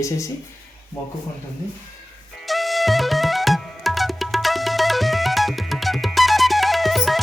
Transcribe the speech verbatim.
చేసేసి మొక్కుకుంటుంది.